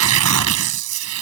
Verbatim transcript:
(no speech)